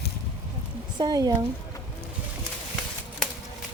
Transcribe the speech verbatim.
Sayang.